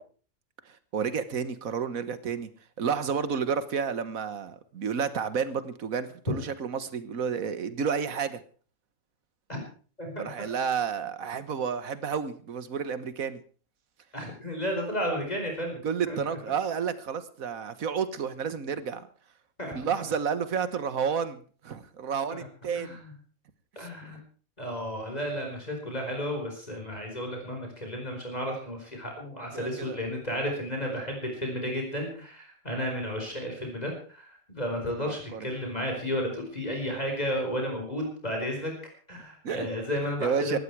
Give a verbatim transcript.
هو رجع تاني، قرروا انه يرجع تاني. اللحظه برضو اللي جرب فيها لما بيقول لها تعبان بطني بتوجعني، بتقول له شكله مصري، بيقول له اديله اي حاجه. راح قال لها احب احب هوي بباسبوري الامريكاني. لا ده طلع امريكاني يا فندم. كل التناقض. اه قال لك خلاص ده في عطل واحنا لازم نرجع. في اللحظه اللي قال له فيها هات الرهوان، الرهوان التاني. اه لا لا المشاهد كلها حلوه، بس ما عايز اقول لك مهما اتكلمنا مش هنعرف نوفي حقه عسل كده اسود، كده. لان انت عارف ان انا بحب الفيلم ده جدا. انا من عشاق الفيلم ده، فما تقدرش عبقري. تتكلم معايا فيه ولا تقول فيه اي حاجه وانا موجود بعد اذنك. آه زي ما انا يا باشا، بعتذر